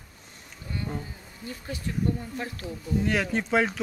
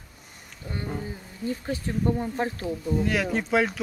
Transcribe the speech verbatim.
Не в костюме, по-моему, пальто было. Нет, не пальто.